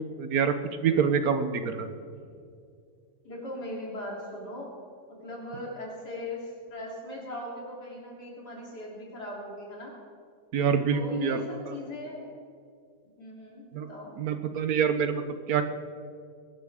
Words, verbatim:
फिर यार कुछ भी करने का मन नहीं कर रहा। देखो मेरी बात सुनो। मतलब ऐसे स्ट्रेस में जाओगे तो कहीं ना कहीं तुम्हारी सेहत भी खराब होगी, है ना। यार तो बिल्कुल ये यार, सब पता चीजें। हम्म हम्म, मैं बताओ। मैं पता नहीं यार मेरे मतलब क्या